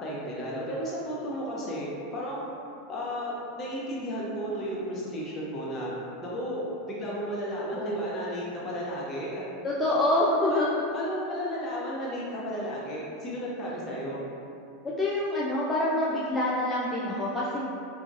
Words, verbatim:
Naintindihan 'no, pero sa punto mo kasi parang, ah, naiintindihan ko 'no yung frustration mo na naku, bigla mong malalaman 'di ba na late ka pala lagi at Totoo. paano paano mo pala nalaman na late ka pala lagi? Sino nagsabi sa'yo? Ito yung ano, parang nabigla na lang din ako kasi